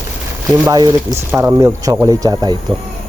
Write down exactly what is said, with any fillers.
Yung violet is parang milk chocolate yata ito.